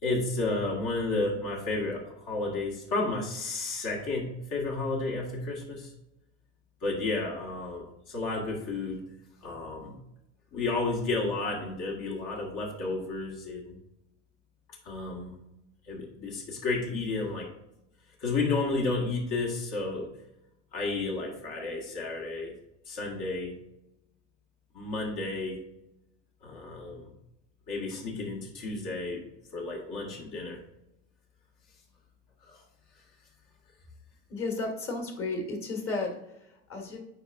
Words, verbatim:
It's uh, one of the my favorite holidays. It's probably my second favorite holiday after Christmas. But yeah, um, it's a lot of good food. Um, we always get a lot, and there'll be a lot of leftovers, and um, it, it's, it's great to eat in like because we normally don't eat this, so I eat it like Friday, Saturday, Sunday, Monday, um, maybe sneak it into Tuesday for like lunch and dinner. Yes, that sounds great. It's just that as you